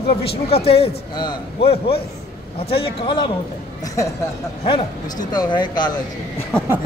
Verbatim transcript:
तो विष्णु का तेज, ओए होए। अच्छा ये काला बहुत है है ना? विष्णु तो है काला।